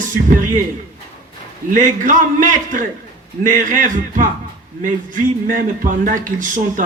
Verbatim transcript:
supérieur. Les grands maîtres ne rêvent pas, mais vivent même pendant qu'ils sont en